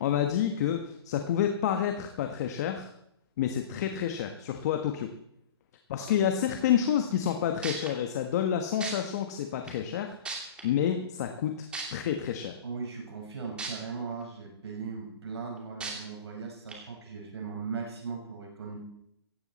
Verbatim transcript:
On m'a dit que ça pouvait paraître pas très cher, mais c'est très très cher, surtout à Tokyo. Parce qu'il y a certaines choses qui sont pas très chères et ça donne la sensation que c'est pas très cher, mais ça coûte très très cher. Oui, je confirme carrément, hein, j'ai payé une blinde moi, dans mon voyage, sachant que j'ai fait mon maximum pour économiser.